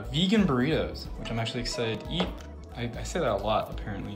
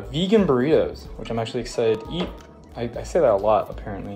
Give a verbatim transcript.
Vegan burritos, which I'm actually excited to eat. I, I say that a lot, apparently.